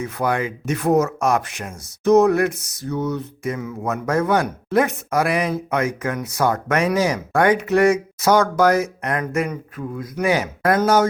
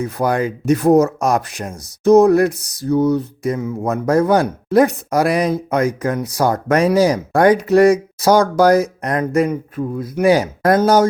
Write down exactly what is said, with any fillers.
identified the four options. So let's use them one by one. Let's arrange icon sort by name. Right click, sort by, and then choose name. And now